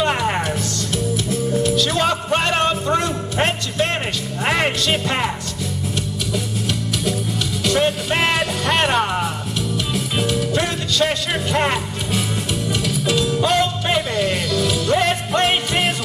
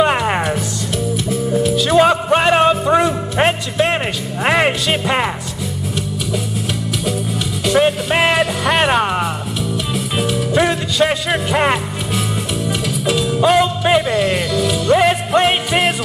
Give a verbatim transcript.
eyes. She walked right on through and she vanished as she passed. Said the Mad Hatter to the Cheshire Cat, "Oh baby, this place is